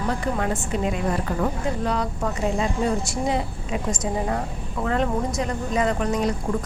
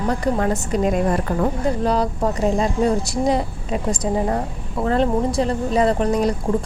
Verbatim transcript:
நமக்கு மனசுக்கு நிறைவாக இருக்கணும். இந்த விளாக் பார்க்குற எல்லாருக்குமே ஒரு சின்ன ரெக்வஸ்ட் என்னென்னா, உங்களால் முடிஞ்ச அளவு இல்லாத குழந்தைங்களுக்கு கொடுக்க